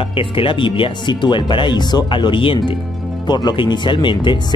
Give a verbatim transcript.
es que la Biblia sitúa el paraíso al oriente, por lo que inicialmente se